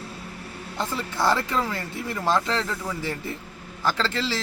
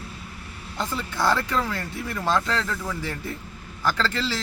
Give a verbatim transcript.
అసలు కార్యక్రమం ఏంటి, మీరు మాట్లాడేటటువంటిది ఏంటి? అక్కడికి వెళ్ళి